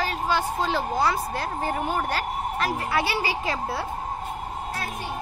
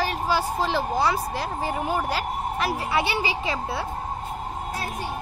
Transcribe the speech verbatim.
It was full of worms there. We removed that and we, again we kept her. And see.